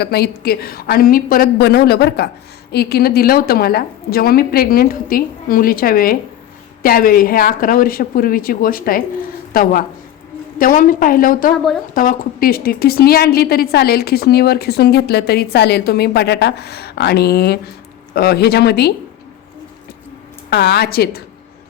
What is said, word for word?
नाही इतके. आणि मी परत बनवलं बरं का, एकीनं दिलं होतं मला जेव्हा मी प्रेग्नेंट होती मुलीच्या वेळी, त्यावेळी हे अकरा वर्षापूर्वीची गोष्ट आहे. तेव्हा तेव्हा मी पाहिलं होतं, तेव्हा खूप टेस्टी. खिसणी आणली तरी चालेल, खिसणीवर खिसून घेतलं तरी चालेल तुम्ही बटाटा. आणि ह्याच्यामध्ये आचेत